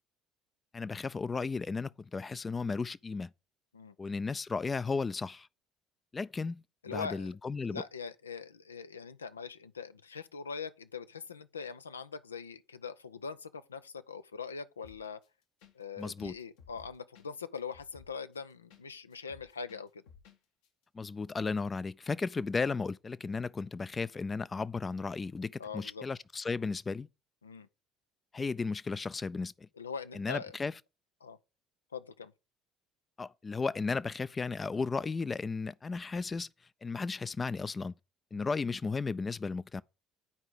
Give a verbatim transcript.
أنا باخاف أقول رأيي لإن أنا كنت باحس إن هو ما لوش قيمة، إمم. وإن الناس رأيها هو اللي صح، لكن اللي بعد هو الجملة اللي لأ، ب يع آآ آآ يعني أنت معلش أنت بتخاف تقول رأيك، أنت بتحس إن أنت يعني مثلًا عندك زي كده فقدان ثقة في نَفْسك أو في رأيك والّا آآ في مضبوط. إيه؟ آه، عندك فقدان ثقة اللي هو حاسس إن أنت رأيك ده مش مش هيعمل حاجة أو كده. مضبوط، الله ينوّر عليك. فاكر في البداية لمّا قُلت لك إن أنا كنت باخاف إن أنا أعبّر عن رأيي ودي كانت آه مشكلة بالضبط. شخصية بالنسبة لي؟ إمم. هي دي المشكلة الشخصية بالنسبة لي، اللي هو إن إن أنا أنت باخاف آه، اتفضل كمّل. آه، اللي هو إن أنا باخاف يعني أقول رأيي لإن أنا حاسس إن ما حدش هيسمعني أصلًا، إن رأيي مش مهم بالنسبة للمجتمع.